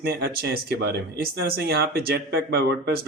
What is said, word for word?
कितने अच्छे हैं इसके बारे में। इस तरह से यहाँ पे जेट पैक बाय वर्डप्रेस